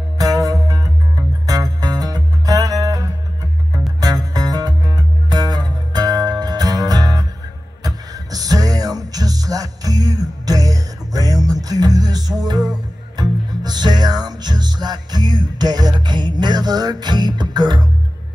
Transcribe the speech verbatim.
Like you, Dad, rambling through this world. Say I'm just like you, Dad, I can't never keep a girl.